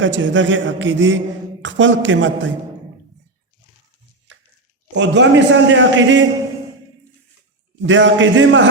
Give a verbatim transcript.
چې دغه عقیدې خپل قیمت دی. او دوه مثال د عقیدې د عقیدې